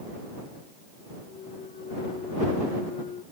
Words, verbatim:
(no speech)